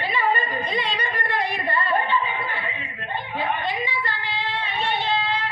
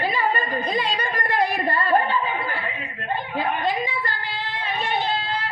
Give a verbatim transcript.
என்ன உங்களுக்கு இல்ல இவருக்கு மட்டும் தான் இருக்கா? என்ன சாமி? ஐயே